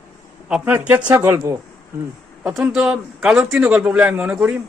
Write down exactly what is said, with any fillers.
আপনার কেচ্ছা গল্প অত্যন্ত কালোত্তীর্ণ গল্প বলে আমি মনে করি।